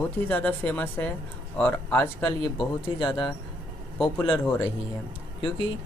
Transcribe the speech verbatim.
बहुत ही ज़्यादा फेमस है और आजकल ये बहुत ही ज़्यादा पॉपुलर हो रही है, क्योंकि